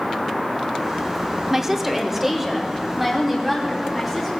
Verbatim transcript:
My sister Anastasia, my only brother, my sister.